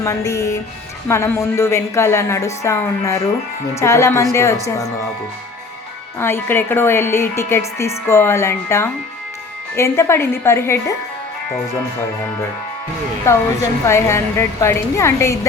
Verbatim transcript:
మంది మన ముందు వెనకాల నడుస్తూ ఉన్నారు. చాలా మంది వచ్చేసి ఇక్కడెక్కడో వెళ్ళి టికెట్స్ తీసుకోవాలంట. ఎంత పడింది per head? Thousand five hundred thousand five hundred పడింది. అంటే ఇద్దరు